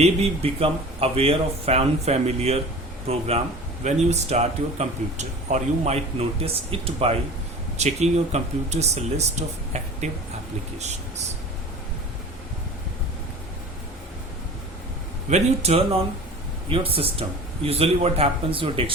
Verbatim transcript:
Maybe become aware of unfamiliar program when you start your computer, or you might notice it by checking your computer's list of active applications. When you turn on your system, usually what happens, your dictionary